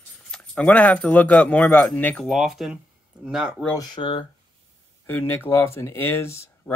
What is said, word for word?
I'm going to have to look up more about Nick Loftin. I'm not real sure who Nick Loftin is.